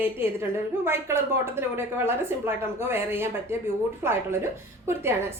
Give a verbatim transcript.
Create ചെയ്തിട്ടുണ്ട്. ഒരു white colour ബോട്ടത്തിലൂടെയൊക്കെ വളരെ സിമ്പിളായിട്ട് നമുക്ക് വെയർ ചെയ്യാൻ പറ്റിയ ബ്യൂട്ടിഫുൾ ആയിട്ടുള്ളൊരു കുർത്തിയാണ്.